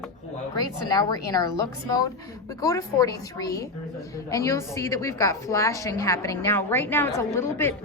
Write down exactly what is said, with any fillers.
Great, so now we're in our looks mode. We go to forty-three and you'll see that we've got flashing happening now. Right now it's a little bit